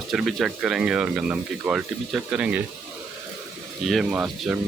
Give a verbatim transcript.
Moisture भी check करेंगे और गंदम की क्वालिटी भी चेक करेंगे। ये मॉइस्चर